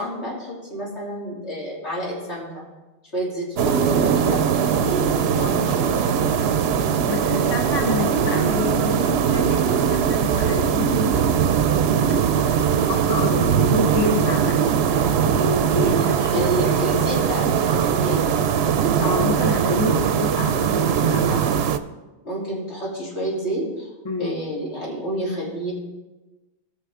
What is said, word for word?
ساعات بقى تحطّي مثلًا آآ معلقة سمنة، شوية زيت زيتون كده بس السمنة لمّا تبقى عادية بتحبي تستخدم والّا بتحبي تحطّي زيت مثلًا زيت ال خفيف؟ الزيت لأ بيبقى خفيف. آه، ممكن أخلّيه خفيف أحسن يبقى صح. ممكن تحطّي شوية زيت إمم. آآ هيقوم يخلّيه